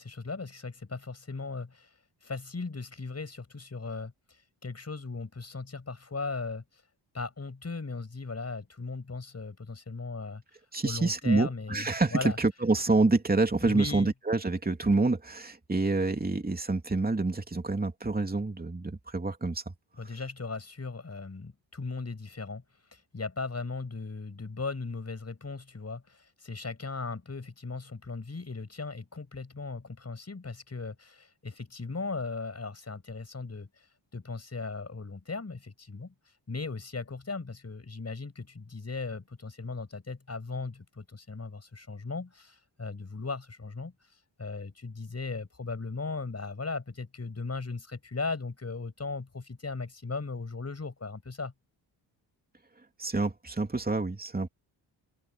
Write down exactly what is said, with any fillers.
ces choses-là, parce que c'est vrai que c'est pas forcément, heu, facile de se livrer, surtout sur, heu, quelque chose où on peut se sentir parfois, heu, pas honteux, mais on se dit voilà, tout le monde pense, heu, potentiellement, heu, Si, au si, long c'est le mot. terme et voilà. Quelque part, on se sent en décalage. En fait, je me sens en Oui, décalage avec, heu, tout le monde et heu et et ça me fait mal de me dire qu'ils ont quand même un peu raison de de prévoir comme ça. bon déjà je te rassure, hem, tout le monde est différent. Il y a pas vraiment de de bonne ou de mauvaise réponse, tu vois? C'est chacun a un peu effectivement son plan de vie et le tien est complètement, heu, compréhensible parce que, heu, effectivement, heu, alors c'est intéressant de de penser à au long terme effectivement, mais aussi à court terme parce que j'imagine que tu te disais, heu, potentiellement dans ta tête avant de potentiellement avoir ce changement, heu, de vouloir ce changement, heu, tu te disais, heu, probablement, bah, voilà, peut-être que demain je ne serai plus là donc heu, autant profiter un maximum au jour le jour quoi, un peu ça? C'est un c'est un peu ça, oui, c'est un